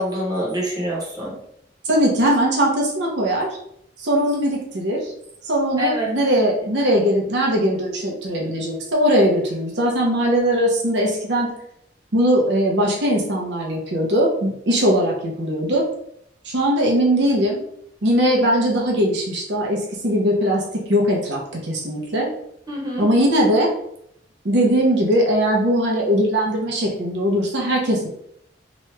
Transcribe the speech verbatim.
olduğunu düşünüyorsun? Tabii ki hemen çantasına koyar, sonra onu biriktirir, sonra onu Evet. nereye nereye geri nerede geri dönüştürebilecekse oraya götürür. Zaten mahalleler arasında eskiden bunu e, başka insanlar yapıyordu, iş olarak yapılıyordu. Şu anda emin değilim. Yine bence daha gelişmiş, daha eskisi gibi plastik yok etrafta kesinlikle. Hı hı. Ama yine de dediğim gibi eğer bu hani ödüllendirme şeklinde olursa herkes